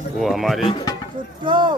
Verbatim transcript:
वो हमारी